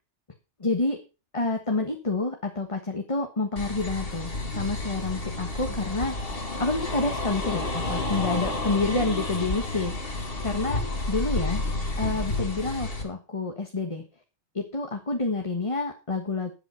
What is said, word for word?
Jadi, eee, temen itu atau pacar itu mempengaruhi banget tuh sama selera musik aku karena aku tuh kadang suka mikir ya, apa nggak ada pendirian gitu di musik. Karena dulu ya, eee, bisa dibilang waktu aku S D deh, itu aku dengerinnya lagu-lag